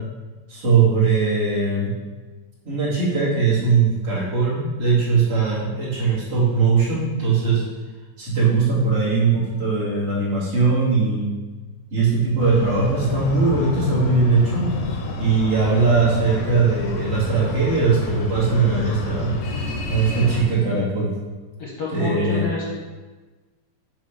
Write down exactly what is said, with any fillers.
sobre una chica que es un caracol. De hecho, está hecha en stop motion. Entonces, si te gusta por ahí un poquito de la animación y, y este tipo de trabajo, está muy bonito, está muy bien hecho. Y habla acerca de las tragedias que le pasan a esta, a esta chica caracol. Stop motion Eh, es